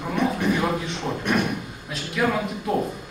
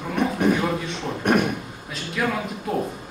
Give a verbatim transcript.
Трунов Георгий Шопер. Значит, Герман Титов